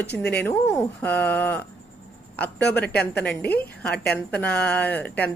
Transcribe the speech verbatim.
వచ్చింది నేను October tenth నండి. ఆ టెన్త్ టెన్త్